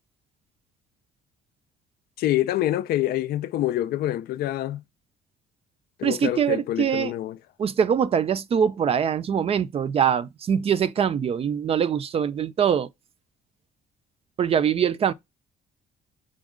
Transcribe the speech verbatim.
Sí, también, aunque hay, hay gente como yo que, por ejemplo, ya Pero es tengo que hay claro que que el ver pueblito no me que voy. usted como tal ya estuvo por allá en su momento, ya sintió ese cambio y no le gustó del todo, pero ya vivió el cambio.